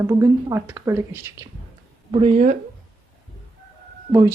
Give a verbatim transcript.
Bugün artık böyle geçecek. Burayı boyayacağım.